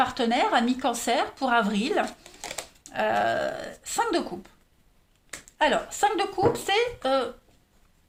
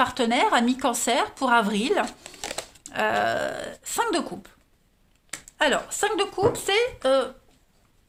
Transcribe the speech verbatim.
partenaire, ami cancer pour avril. Euh, cinq de coupe. Alors, cinq de coupe, c'est euh,